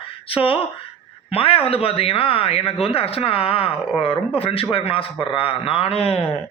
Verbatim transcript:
So மாயா வந்து பார்த்தீங்கன்னா எனக்கு வந்து அர்ச்சனா ரொம்ப ஃப்ரெண்ட்ஷிப்பாக இருக்கணும்னு ஆசைப்பட்றா. நானும்